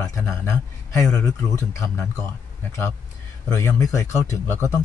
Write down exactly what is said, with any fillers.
ปรารถนานะให้ระลึกรู้ถึงธรรมนั้นก่อนนะครับเรายังไม่เคยเข้าถึงเราก็ต้อง